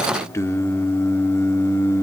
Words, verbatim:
Do